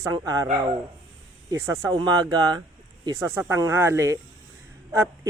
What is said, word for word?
isang araw, isa sa umaga, isa sa tanghali, at